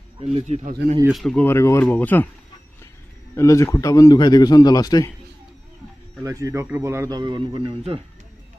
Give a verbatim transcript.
यसले चाहिँ थाहा छैन यस्तो गोबरे गोबर भएको छ यसले चाहिँ खुट्टा पनि दुखाइदिएको छ नि त लास्टै यसलाई चाहिँ डाक्टर बोलाएर दबाई गर्नुपर्ने हुन्छ